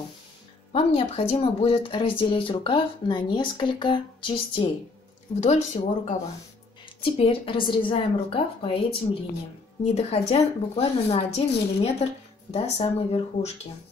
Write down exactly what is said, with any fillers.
Вам необходимо будет разделить рукав на несколько частей вдоль всего рукава. Теперь разрезаем рукав по этим линиям, не доходя буквально на один миллиметр до самой верхушки.